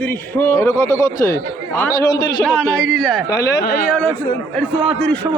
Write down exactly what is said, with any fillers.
এটা কত করছে? আঠাশ উনত্রিশশো। তাহলে